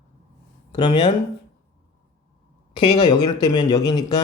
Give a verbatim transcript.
그러면 K가 영일 때면 여기니까